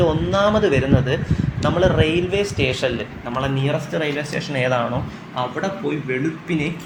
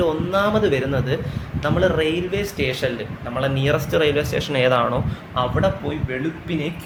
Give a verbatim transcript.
ഒന്നാമത് വരുന്നത് നമ്മൾ റെയിൽവേ സ്റ്റേഷനിൽ, നമ്മളെ നിയറസ്റ്റ് റെയിൽവേ സ്റ്റേഷൻ ഏതാണോ അവിടെ പോയി വെളുപ്പിനെ